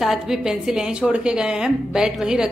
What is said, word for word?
साथ भी पेंसिल यहीं छोड़ के गए हैं, बैट वही रख